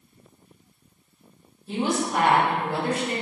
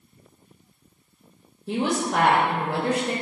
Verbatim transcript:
He was clad in weather-stained